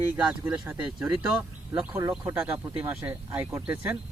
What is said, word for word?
এই গাছগুলোর সাথে জড়িত লক্ষ লক্ষ টাকা প্রতি মাসে আয় করতেছেন।